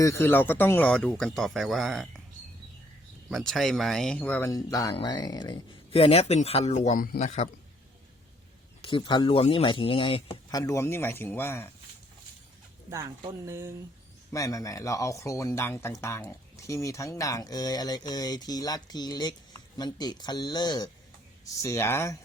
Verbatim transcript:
คือคือเราก็ต้องรอดูกันต่อไปว่ามันใช่ไหมว่ามันด่างไหมอะไรคืออันนี้เป็นพันธุ์รวมนะครับคือพันธุ์รวมนี่หมายถึงยังไงพันธุ์รวมนี่หมายถึงว่าด่างต้นนึงไม่ไม่ไม่เราเอาโคลนด่างต่างๆที่มีทั้งด่างเอยอะไรเอยทีลักทีเล็กมันติคัลเลอร์เสือ